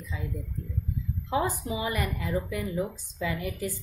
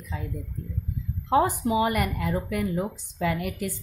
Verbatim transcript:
दिखाई देती है। How small an aeroplane looks when it is